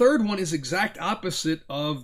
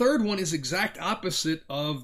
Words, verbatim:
third one is exact opposite of